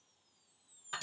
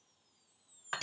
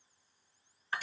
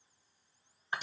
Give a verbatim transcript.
(no speech)